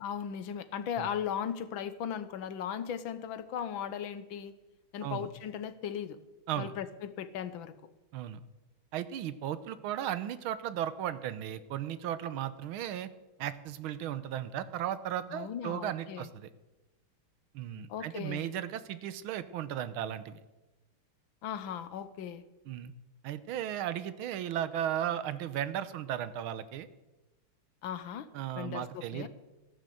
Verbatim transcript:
అవును. నిజమే. అంటే ఆ హ్మ్. లాంచ్ ఇప్పుడు ఐఫోన్ అనుకోండి. అది లాంచ్ చేసేంత వరకు ఆ మోడల్ ఏంటి? దాని అవును. పౌచ్ ఏంటనేది తెలీదు. అవును. వాళ్ళు ప్రెస్ మీట్ పెట్టేంత వరకు. అవును. అయితే ఈ పౌచులు కూడా అన్ని చోట్ల దొరకవంటండి. కొన్ని చోట్ల మాత్రమే యాక్సెసిబిలిటీ ఉంటదంట. తర్వాత తర్వాత అవునా? స్లోగా ఓకే. అన్నిటికొస్తది. హ్మ్. అయితే ఓకే. మేజర్‌గా సిటీస్‌లో ఎక్కువుంటదంట అలాంటివి. ఆహా! ఓకే. హ్మ్. అయితే అడిగితే ఇలాగా అంటే వెండర్స్ ఉంటారంట వాళ్ళకి. ఆహా! ఆహ్, వెండర్స్ మాకు ఓకే. తెలీదు